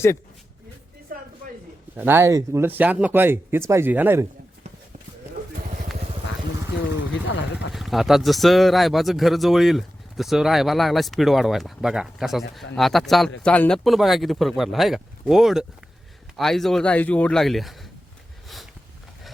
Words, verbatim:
नाही म्हणलं शांत नको आहे, हेच पाहिजे हा नाही रे. आता जसं रायबाचं घर जवळ येईल तसं रायबा लागला स्पीड वाढवायला. बघा कसा आता चाल चालण्यात पण बघा किती फरक पडला आहे का. ओढ आईजवळ जायची ओढ लागली.